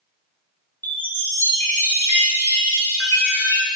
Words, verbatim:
(no speech)